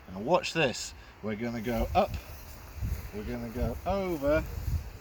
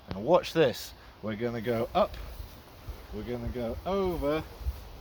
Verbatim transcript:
And watch this. We're going to go up, we're going to go over,